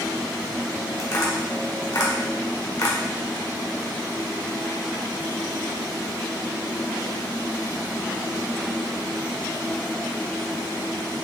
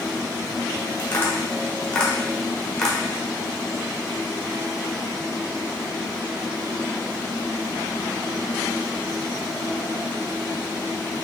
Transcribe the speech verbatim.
(no speech)